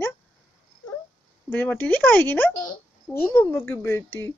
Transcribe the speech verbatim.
ना? मेरी मटेरी खाएगी ना? वो मम्मा की बेटी।